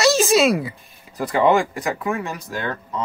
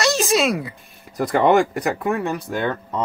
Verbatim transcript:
amazing! So it's got all the, it's got cooling vents there.